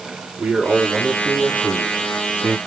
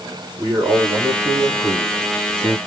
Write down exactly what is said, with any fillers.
We are all wonderfully improved.